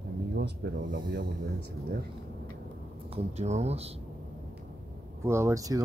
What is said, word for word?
amigos, pero la voy a volver a encender. Continuamos. Pudo haber sido